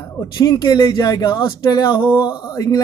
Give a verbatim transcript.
और छीन के ले जाएगा। ऑस्ट्रेलिया हो, इंग्लैंड